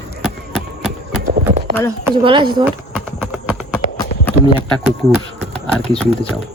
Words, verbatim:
বলো, কিছু বলা আছে তোমার? তুমি একটা কুকুর, আর কি শুনতে চাও?